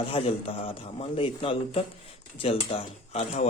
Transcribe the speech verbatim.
आधा जलता है, आधा मान लो इतना दूर तक जलता है, आधा